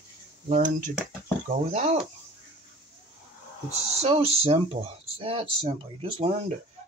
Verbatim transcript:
learn to go without. It's so simple. It's that simple. You just learn to